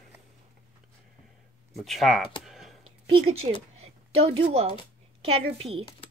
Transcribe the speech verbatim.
Machop. Pikachu. Doduo. Caterpie.